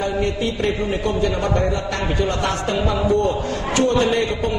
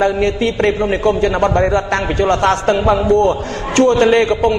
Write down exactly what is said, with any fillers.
เติมเนตีเปรย์พนมในกรมจนบดบริรัตตั้งปิจุลธาสตังบังบัวจั่วทะเลกระปง